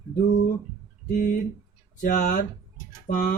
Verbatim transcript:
दो तीन चार पाँच